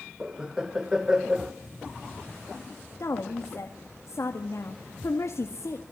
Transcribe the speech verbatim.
Darling, he said, sobbing now, for mercy's sake,